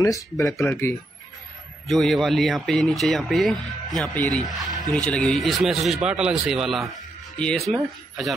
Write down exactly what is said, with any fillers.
black colour की, जो ये वाली यहाँ पे ये नीचे यहाँ पे ये यहाँ पे ये नीचे लगी हुई, इसमें स्विच पार्ट अलग से वाला, ये इसमें हजार